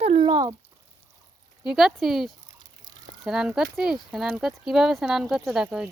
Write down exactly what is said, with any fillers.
একটা লব। কি করছিস? স্নান করছিস? স্নান করছিস? কীভাবে স্নান করছো দেখো।